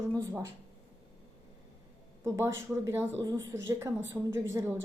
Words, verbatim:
başvurunuz var. Bu başvuru biraz uzun sürecek ama sonucu güzel olacak.